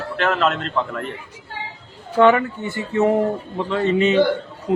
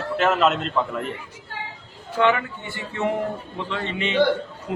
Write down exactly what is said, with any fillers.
ਕੁੱਟਿਆ ਨਾਲੇ ਮੇਰੀ ਪੱਗ ਲਾਈ ਹੈ। ਕਾਰਨ ਕੀ ਸੀ, ਕਿਉਂ ਮਤਲਬ ਇੰਨੀ